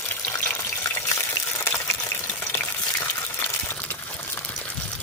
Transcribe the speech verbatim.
(no speech)